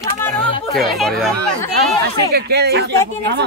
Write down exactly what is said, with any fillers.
Qué barbaridad. Así que quede.